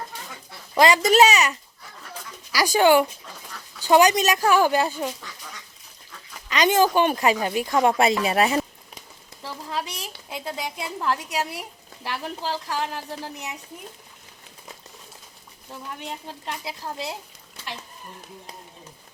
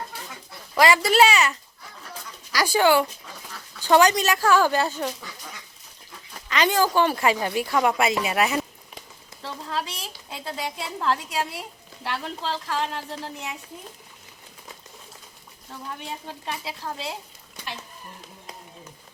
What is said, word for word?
ওই আব্দুল্লাহ আসো, সবাই মিলে খাওয়া হবে, আসো। আমিও কম খাই ভাবি, খাওয়া পারি না। রাহেন তো ভাবি, এই তো দেখেন ভাবিকে আমি ড্রাগন ফল খাওয়ানোর জন্য নিয়ে আসছি। তো ভাবি এখন কাটে খাবে।